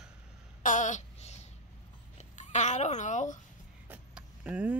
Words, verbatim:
Uh, I don't know. Mm.